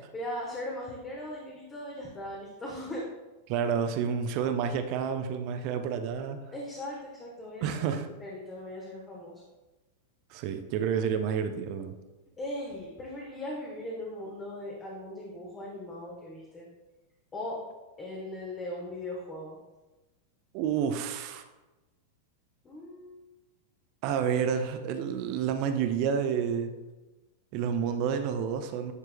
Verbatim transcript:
Voy a hacer más dinero y listo, ya está, listo. Claro, sí, un show de magia acá, un show de magia por allá. Exacto, exacto, voy a ser élite, voy a ser famoso. Sí, yo creo que sería más divertido. Ey, ¿preferirías vivir en un mundo de algún dibujo animado que viste? ¿O en el de un videojuego? Uf, Mm, a ver, el- la mayoría de, de los mundos de los dos son